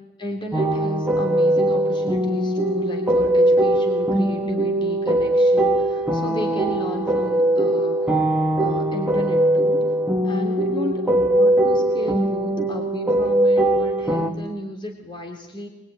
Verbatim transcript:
Internet has amazing opportunities to like for education, creativity, connection, so they can learn from uh, uh, internet too. And we don't want to scare youth away from it, but help them use it wisely.